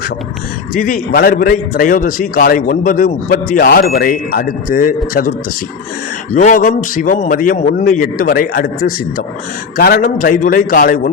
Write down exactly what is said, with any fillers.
திதி வளர்பிறை திரையோதசி காலை ஒன்பது முப்பத்தி ஆறு வரை, அடுத்து சதுர்த்தசி. யோகம் சிவம் மதியம் ஒன்று எட்டு வரை, அடுத்து சித்தம். கரணம் சைதுளை காலை